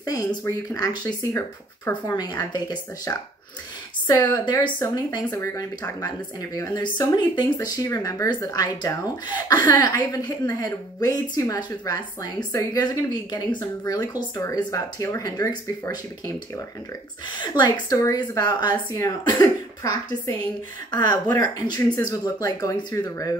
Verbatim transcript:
things where you can actually see her performing at Vegas the Show. So there's so many things that we're going to be talking about in this interview, and there's so many things that she remembers that I don't. Uh, I've been hitting the head way too much with wrestling, so you guys are going to be getting some really cool stories about Taylor Hendricks before she became Taylor Hendricks. Like stories about us, you know, practicing uh, what our entrances would look like going through the road.